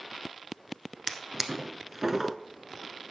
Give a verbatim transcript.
(no speech)